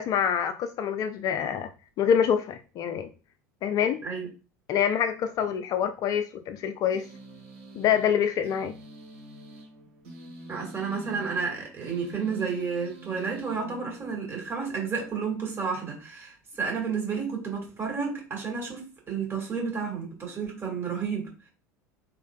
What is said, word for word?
اسمع قصه من غير من غير ما اشوفها يعني، فاهمان؟ ايوه انا اهم حاجه القصه والحوار كويس والتمثيل كويس، ده ده اللي بيفرق معايا. اصل انا مثلا انا يعني فيلم زي تويلايت هو يعتبر اصلا ال- الخمس اجزاء كلهم قصه واحده، بس انا بالنسبه لي كنت بتفرج عشان اشوف التصوير بتاعهم، التصوير كان رهيب.